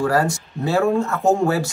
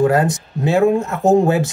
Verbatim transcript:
Meron akong website